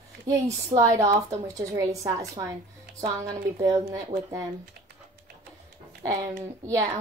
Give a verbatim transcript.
Yeah, you slide off them, which is really satisfying. So I'm going to be building it with them. Um, yeah.